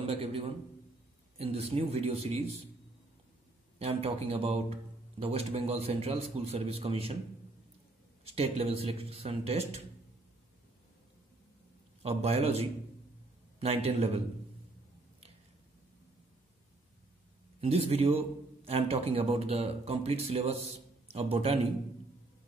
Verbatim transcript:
Welcome back everyone. In this new video series I am talking about the West Bengal Central School Service Commission state level selection test of biology nine ten level. In this video I am talking about the complete syllabus of botany